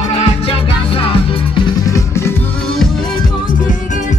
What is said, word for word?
(no speech)